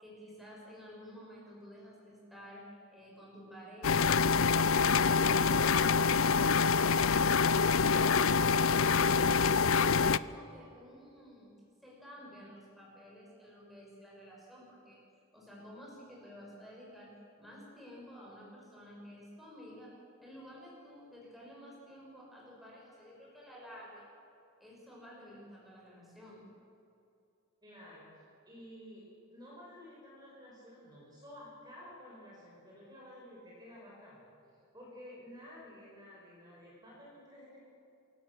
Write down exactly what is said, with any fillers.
que quizás en algún momento tú dejas de estar eh, con tu pareja. Como que un, se cambian los papeles en lo que es la relación, porque, o sea, ¿cómo así que tú le vas a dedicar más tiempo a una persona que es tu amiga en lugar de tú dedicarle más tiempo a tu pareja? O sea, yo creo que a la larga eso va debilitando la relación. Claro, y no va debilitando la relación, no, eso acaba con la relación, pero no es que la va a debilitar, es que la va a acabar. Porque nadie, nadie, nadie, va a permitir ese tipo